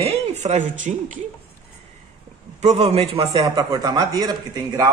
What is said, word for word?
Bem frajutinho aqui. Provavelmente uma serra para cortar madeira, porque tem grau.